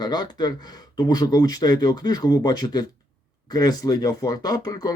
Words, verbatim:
характер. Тому що, коли читаєте його книжку, ви бачите креслення форта